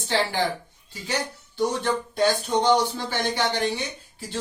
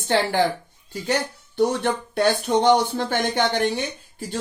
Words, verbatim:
Standard, ठीक है। तो जब टेस्ट होगा उसमें पहले क्या करेंगे कि जो